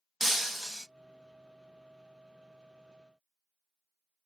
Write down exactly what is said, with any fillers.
(no speech)